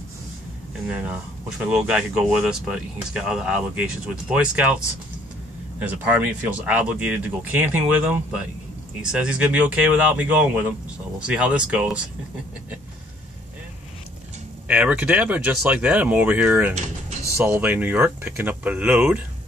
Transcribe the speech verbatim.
And then uh, wish my little guy could go with us, but he's got other obligations with the Boy Scouts. And as a part of me, feels obligated to go camping with him, but he says he's going to be okay without me going with him. So we'll see how this goes. Abracadabra, just like that, I'm over here in Solvay, New York, picking up a load.